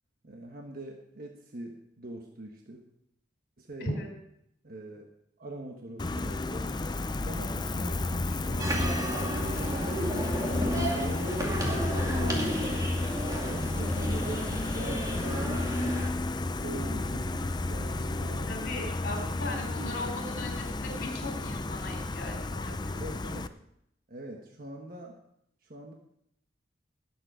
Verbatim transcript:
E, hem de Etsy dostu işte. S E O, Evet. e, ara motoru vesaire. Onlar aslında insanların e, ulaşabileceği e, siteler. Bunlardan görebiliriz yani. Tabii. Aslında hani bunlar olmadan önce bizim birçok insana ihtiyacımız var. Tabii, çok. Evet, şu anda şu anda